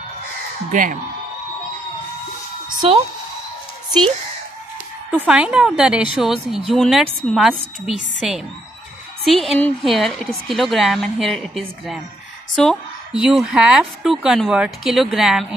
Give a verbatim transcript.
gram. So see, to find out the ratios, units must be same. See, in here it is kilogram and here it is gram. So you have to convert kilogram